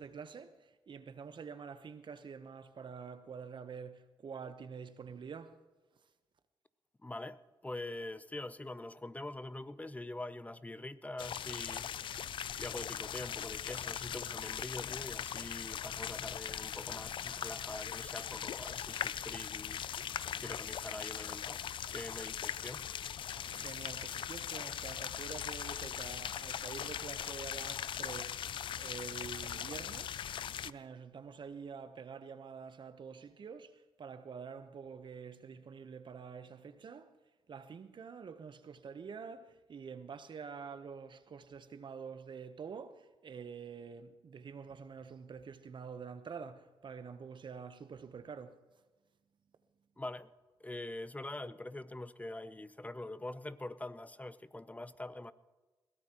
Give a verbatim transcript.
de clase y empezamos a llamar a fincas y demás para cuadrar a ver cuál tiene disponibilidad. Vale, pues tío, sí, cuando nos juntemos no te preocupes, yo llevo ahí unas birritas y, y algo de picoteo, un poco de queso, así te gusta el membrillo, tío, y así pasamos la tarde un poco más relajada, que no sea todo así free y quiero organizar ahí un evento. ¿Qué me dices, tío? Genial, pues si quieres que nuestras actividades de biblioteca al salir de clase a las tres el viernes y nada, nos sentamos ahí a pegar llamadas a todos sitios para cuadrar un poco que esté disponible para esa fecha, la finca, lo que nos costaría y en base a los costes estimados de todo eh, decimos más o menos un precio estimado de la entrada para que tampoco sea súper súper caro. Vale. Eh, es verdad, el precio tenemos que ahí cerrarlo. Lo podemos hacer por tandas, ¿sabes? Que cuanto más tarde, más